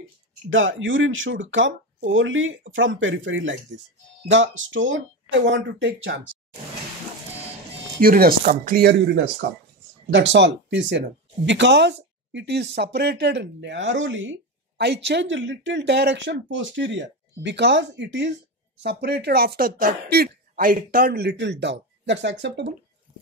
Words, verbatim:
the urine should come only from periphery like this. The stone, I want to take chance. Urine has come, clear urine has come. That's all, P C N M. Because it is separated narrowly, I change a little direction posterior. Because it is separated after thirty, I turn little down. That's acceptable?